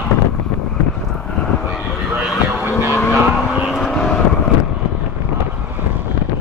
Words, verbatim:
(no speech)